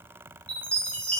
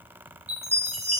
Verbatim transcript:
(no speech)